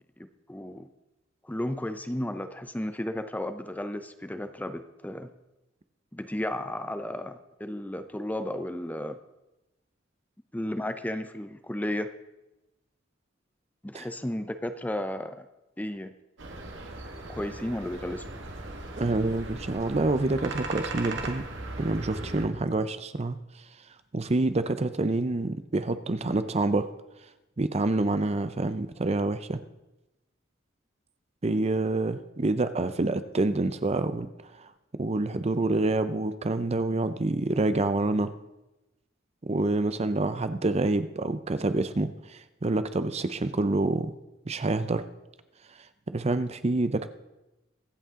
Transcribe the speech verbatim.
يبقوا كلهم كويسين، ولا تحس ان في دكاترة اوقات بتغلس، في دكاترة بت بتيجي على الطلاب او ال- اللي معاك يعني في الكلية؟ بتحس ان الدكاترة ايه، كويسين ولا بيغلسوا؟ أه مش والله، هو في دكاترة كويسين جدا، أنا مشوفتش منهم حاجة وحشة الصراحة. وفي دكاترة تانيين بيحطوا امتحانات صعبة، بيتعاملوا معانا فاهم بطريقة وحشة. بي بيدقق في الاتندنس بقى وال- والحضور والغياب والكلام ده، ويقعد يراجع ورانا. ومثلا لو حد غايب أو كتب اسمه يقول لك طب السكشن كله مش هيحضر، يعني فاهم في دكاترة